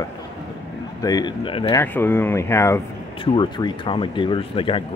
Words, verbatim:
They, they actually only have two or three comic dealers. They got